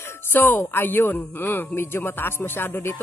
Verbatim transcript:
So, ayun. Hmm, medyo mataas masyado dito.